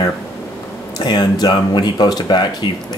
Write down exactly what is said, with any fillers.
there. And um, when he posted back, he